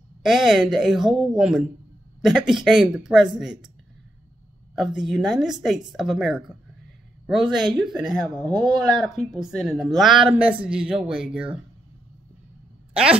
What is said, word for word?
and a whole woman that became the president of the United States of America. Roseanne, you finna have a whole lot of people sending them a lot of messages your way, girl.